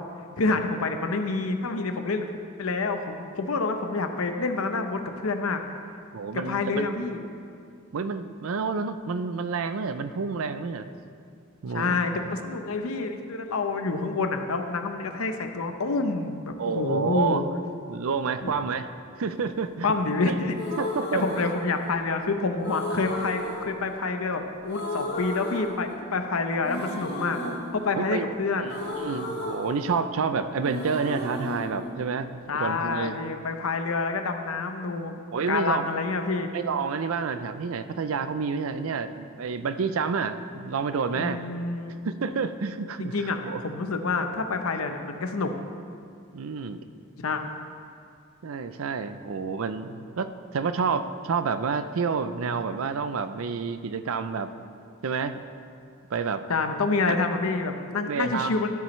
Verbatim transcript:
คือหาที่ผมไปเนี่ยมันไม่มีถ้ามีเนี่ยผมเล่นไปแล้วผมพูดตรงนั้นผมอยากไปเล่นบานาน่าโบ๊ทกับเพื่อนมากกับพายเรือพี่เฮ้ยมันมันมันมันมันแรงไหมมันพุ่งแรงไหมใช่แต่มันสนุกไงพี่คือเราอยู่ข้างบนอ่ะแล้วน้ำมันกระแทกใส่ตัวตุ้มแบบโอ้โหโล่งไหมคว่ำไหมคว่ำดิพี่แต่ผมเลยผมอยากพายเรือคือผมหวังเคยพายเคยไปพายเรือแบบอู้สองปีแล้วพี่ไปไปพายเรือแล้วมันสนุกมากเพราะไปพายกับเพื่อนโอ้นี่ชอบชอบแบบแอดเวนเจอร์เนี่ยท้าทายแบบใช่ไหมคนไปพายเรือแล้วก็ดำน้ำดูการลองอะไรเงี้ยพี่ไม่ลองอันนี้บ้างอ่ะแถวที่ไหนพัทยาเขามีไหมเนี่ยไอ้บันจี้จัมป์อ่ะลองไปโดดไหมจริงๆอ่ะผมรู้สึกว่าถ้าไปพายเรือมันก็สนุกอืมใช่ใช่ใช่โอ้มันก็ฉันว่าชอบชอบแบบว่าเที่ยวแนวแบบว่าต้องแบบมีกิจกรรมแบบใช่ไหมไปแบบต้องมีอะไรทำพี่แบบนั่งนั่งชิวๆมัน